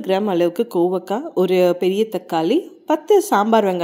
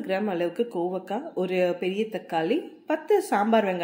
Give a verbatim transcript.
gram அளவுக்கு கோவக்காய், ஒரு பெரிய தக்காளி, பத்து சாம்பார் வெங்காயம்